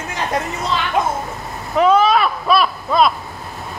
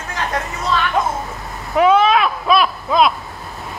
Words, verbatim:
Ini ngajarin nyuruh aku.